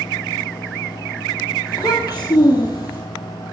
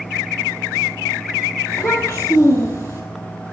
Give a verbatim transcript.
Taxi.